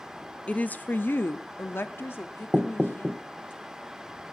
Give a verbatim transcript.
It is for you, electors of Piccadilly.